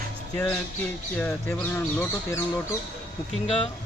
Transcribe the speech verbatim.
తీరానికి తీవ్రమైన లోటు తీరం లోటు ముఖ్యంగా